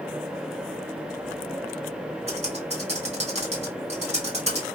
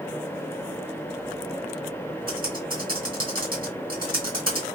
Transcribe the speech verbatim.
(no speech)